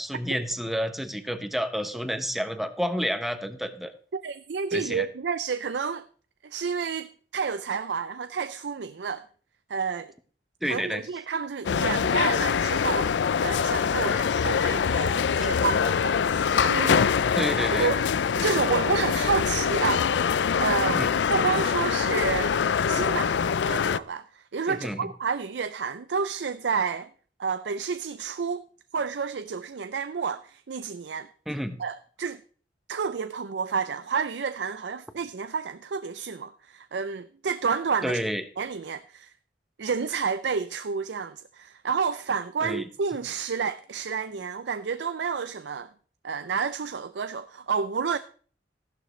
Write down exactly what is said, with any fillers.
孙燕姿啊，这几个比较耳熟能详的吧，光良啊等等的。对，因为这些实在是可能是因为太有才华，然后太出名了，呃，对对对，因为他们就是以前很大时之后，对对对，就是我我很好奇啊，呃，不光说是新马的朋友吧，也就是说整个华语乐坛都是在呃本世纪初或者说是九十年代末那几年，嗯哼，呃，就是特别蓬勃发展，华语乐坛好像那几年发展特别迅猛，嗯，在短短的几年里面，人才辈出这样子。然后反观近十来十来年，我感觉都没有什么呃拿得出手的歌手，呃，无论